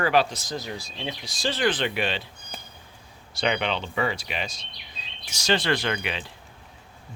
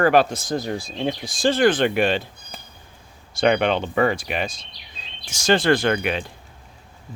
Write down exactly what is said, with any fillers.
about the scissors, and if the scissors are good, sorry about all the birds, guys. If the scissors are good,